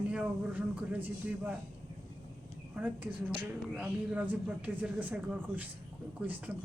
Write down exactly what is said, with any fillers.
নিয়ে অপারেশন করেছি দুইবার, অনেক কিছু। আমি রাজীব ভট্টাচার্যের কাছে একবার করছিলাম।